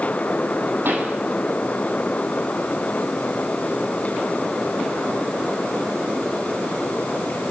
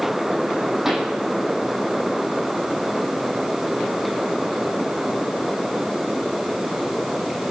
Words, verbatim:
(no speech)